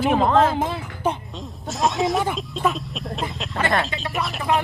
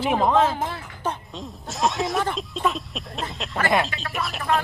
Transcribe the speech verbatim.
Ni mau ah. Mau. Toh. Toh. Toh. Toh.